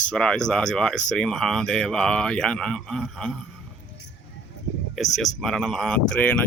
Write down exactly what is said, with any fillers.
ఈశ్వరాయ సదాశివాయ శ్రీ మహాదేవాయ నమః. యస్య స్మరణ మాత్రేణ